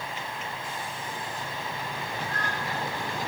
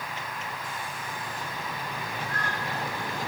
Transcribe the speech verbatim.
(no speech)